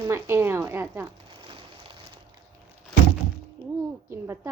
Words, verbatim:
มาแอวแอวจ้ะอู้กินบัตตา